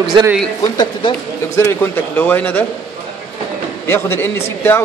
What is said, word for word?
الاكسلري كونتاكت ده الاكسلري كونتاكت اللي هو هنا ده بياخد الان سي بتاعه